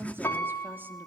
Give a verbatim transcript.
Ganz, ganz fassende